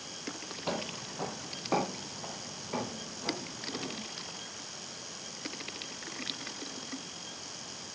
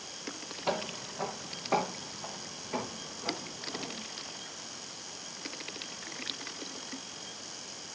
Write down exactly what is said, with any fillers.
(no speech)